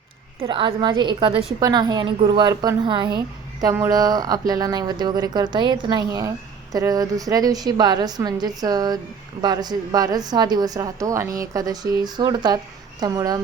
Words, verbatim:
तर आज माझी एकादशी पण आहे आणि गुरुवार पण आहे, त्यामुळं आपल्याला नैवेद्य वगैरे करता येत नाही आहे. तर दुसऱ्या दिवशी बारस म्हणजेच बारस बारस हा दिवस राहतो आणि एकादशी सोडतात, त्यामुळं